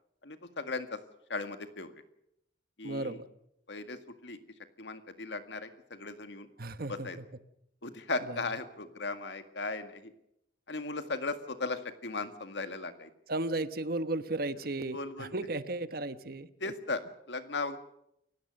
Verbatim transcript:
आणि तो सगळ्यांचाच शाळेमध्ये फेवरेट, की बरोबर. पहिले सुटली की शक्तिमान कधी लागणार आहे, की सगळेजण येऊन बसायचं. उद्या काय बरोबर. प्रोग्राम आहे, काय नाही. आणि मुलं सगळंच स्वतःला शक्तिमान समजायला लागायचे. समजायचे, गोल-गोल फिरायचे गोल गोल आणि फिरायचे. काय-काय करायचे. तेच तर लग्न